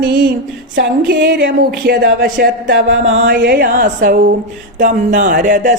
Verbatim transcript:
നീ സംഖ്യേരമുഖ്യതവശത്തവ മായയാസൗ തം നാരദ